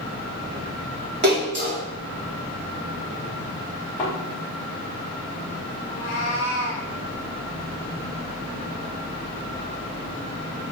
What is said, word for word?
(no speech)